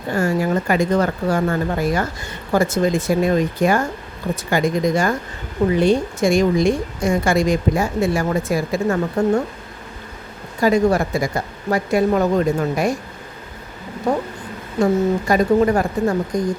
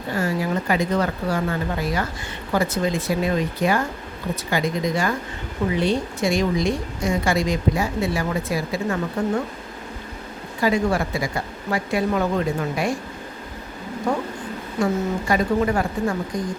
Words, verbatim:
ഞങ്ങൾ കടുക് വറുക്കുക എന്നാണ് പറയുക. കുറച്ച് വെളിച്ചെണ്ണ ഒഴിക്കുക, കുറച്ച് കടുകിടുക, ഉള്ളി, ചെറിയ ഉള്ളി, കറിവേപ്പില ഇതെല്ലാം കൂടെ ചേർത്തിട്ട് നമുക്കൊന്ന് കടുക് വറുത്തെടുക്കാം. വറ്റൽ മുളകും ഇടുന്നുണ്ടേ. അപ്പോൾ കടുകും കൂടി വറുത്ത് നമുക്ക് ഈ